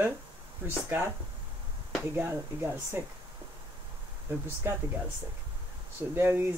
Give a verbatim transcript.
un plus quatre égale, égale cinq. un plus quatre égale cinq. So there is